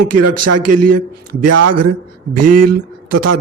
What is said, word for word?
की रक्षा के लिए व्याघ्र, भील तथा